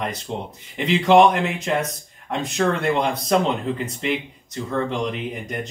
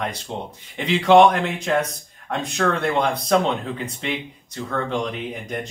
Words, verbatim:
high school. If you call M H S, I'm sure they will have someone who can speak to her ability and dedication.